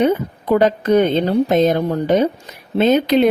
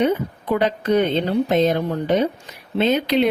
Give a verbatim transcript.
குடக்கு என்னும் பெயரும் உண்டு. மேற்கில்